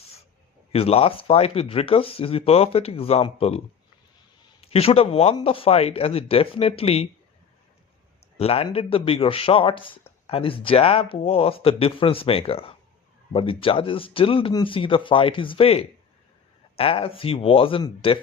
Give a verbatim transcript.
His last fight with Dricus is the perfect example. He should have won the fight as he definitely landed the bigger shots and his jab was the difference maker. But the judges still didn't see the fight his way, as he wasn't definitely